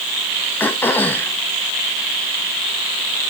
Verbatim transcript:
(no speech)